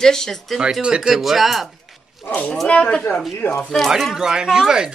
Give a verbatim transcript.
dishes didn't I do a good job. Oh, well, that's not the job you offer. I didn't dry them. You guys